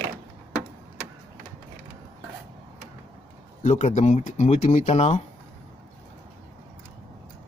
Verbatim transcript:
Look at the multimeter now.